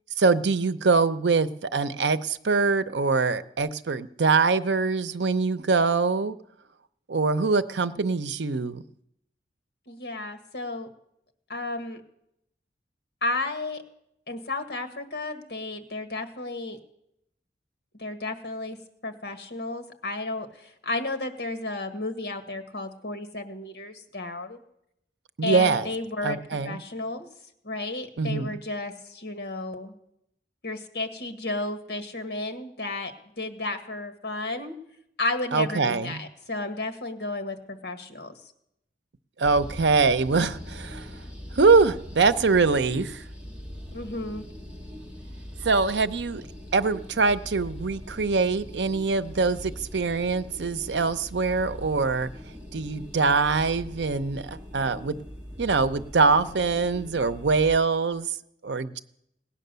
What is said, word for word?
So do you go with an expert or expert divers when you go, or who accompanies you? Yeah, so, um I in South Africa, they they're definitely they're definitely s professionals. I don't I know that there's a movie out there called forty-seven Meters Down, and Yes, they weren't okay. professionals, right? They were Mhm. just, you know, your sketchy Joe fishermen that did that for fun. I would never do Okay. that, so I'm definitely going with professionals. Okay, well, whew, that's a relief. Mhm. So, have you ever tried to recreate any of those experiences elsewhere, or do you dive in, uh, with, you know, with dolphins or whales or j